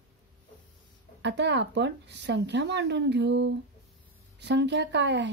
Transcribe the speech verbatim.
आता आपण संख्या मांडून घेऊ. संख्या काय आहे?